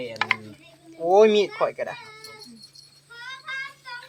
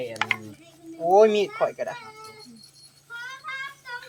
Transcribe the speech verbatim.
โอ้ยมีดข่อยก็ได้